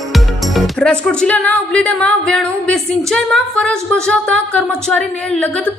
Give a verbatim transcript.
રાજકોટ જિલ્લાના ઉપલેટામાં વેણુ બે સિંચાઈમાં ફરજ બજાવતા કર્મચારીને લગત